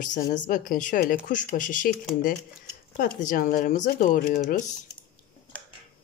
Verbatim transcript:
yapıyorsanız bakın şöyle kuşbaşı şeklinde patlıcanlarımızı doğruyoruz.